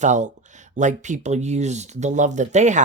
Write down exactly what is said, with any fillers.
felt like people used the love that they had